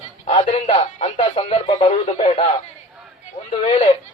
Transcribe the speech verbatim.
ಆದ್ರಿಂದ ಅಂತ ಸಂದರ್ಭ ಬರುವುದು ಬೇಡ. ಒಂದು ವೇಳೆ